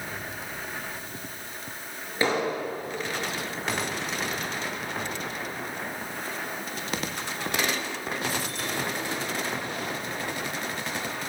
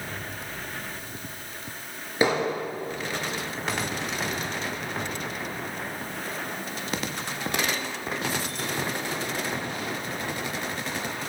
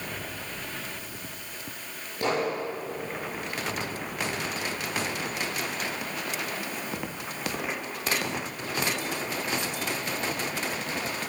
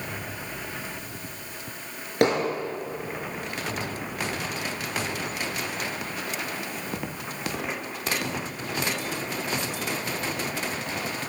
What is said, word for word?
(no speech)